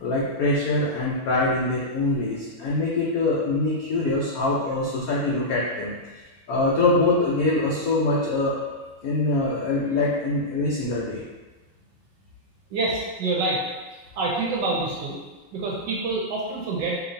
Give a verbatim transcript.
like pressure and pride in their own ways, and make it uh, me curious how uh, society look at them. Uh, they both gave us so much uh, in uh, like in every single day. Yes, you're right. I think about this too because people often forget